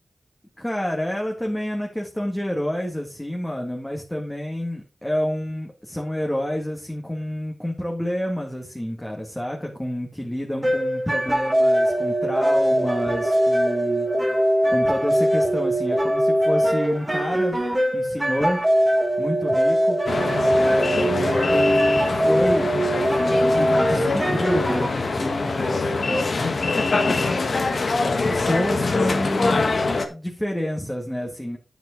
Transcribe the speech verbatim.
Cara, ela também é na questão de heróis, assim, mano, mas também é um, são heróis, assim, com, com problemas, assim, cara, saca? Com, que lidam com problemas, com traumas, com, com toda essa questão, assim. É como se fosse um cara, um senhor, muito rico, e foi, pessoas com diferenças, né, assim,